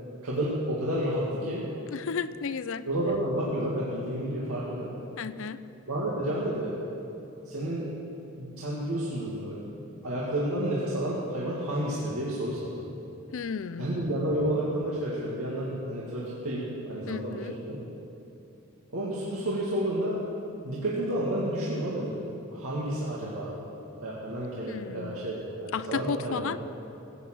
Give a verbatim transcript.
Kadın o kadar rahattı ki Ne güzel. yola bakmadı bakmıyor zaten bildiğim biri farklı. Hı hı. "Bana" dedi, "Can" dedi, "Senin sen biliyorsundur bunu. Ayaklarından nefes alan hayvan hangisidir?" diye bir soru sordu. Ben Hımm. de bir yandan yola odaklanmaya çalışıyorum. Bir yandan, hani, trafikteyim aynı Hı zamanda hı. başımda. Ama bu s bu soruyu sorduğunda dikkatim dağıldı. Ben bir düşündüm ama dedim, "Hangisi acaba? Ayaklarından ke eee, Hımm. şey, nefes alan Ahtapot hayvan." falan?